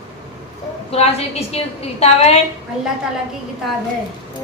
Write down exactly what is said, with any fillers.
कुरान शरीफ किसकी किताब है? अल्लाह ताला की किताब है।